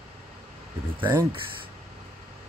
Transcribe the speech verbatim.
Give me thanks.